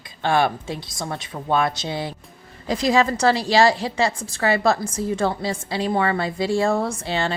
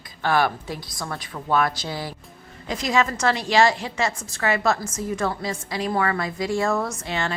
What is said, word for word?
Um, thank you so much for watching. If you haven't done it yet, hit that subscribe button so you don't miss any more of my videos. And